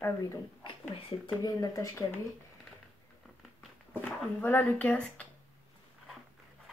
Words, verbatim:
Ah oui, donc ouais, c'était bien une attache qu'il y avait. Donc voilà le casque.